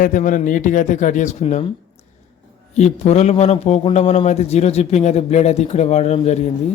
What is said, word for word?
అయితే మనం నీట్గా అయితే కట్ చేసుకున్నాం. ఈ పొరలు మనం పోకుండా మనం అయితే జీరో చిప్పింగ్ అయితే బ్లేడ్ అయితే ఇక్కడ వాడడం జరిగింది.